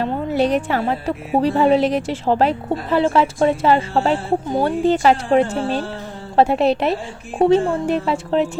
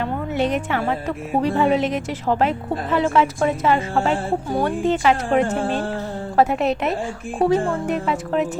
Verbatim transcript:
কেমন লেগেছে? আমার তো খুবই ভালো লেগেছে। সবাই খুব ভালো কাজ করেছে আর সবাই খুব মন দিয়ে কাজ করেছে। মেন কথাটা এটাই, খুবই মন দিয়ে কাজ করেছে।